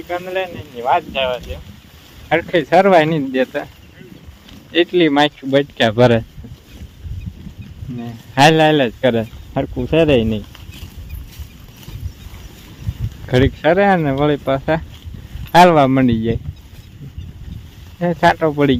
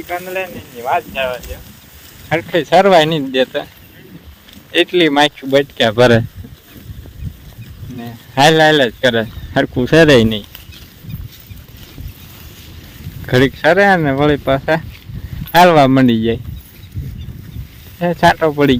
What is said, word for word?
કંડલેની વાત જવા છે હરખે સરવાય નહીં દેતા એટલી માખી બચકા ભરે ને હાલ હાલ જ કરે હરખું સરે નહીં ઘડીક સરે ને વળી પાછા હાલવા મંડી જાય છાંટો પડી